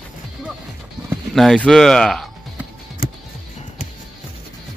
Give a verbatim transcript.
ナイス。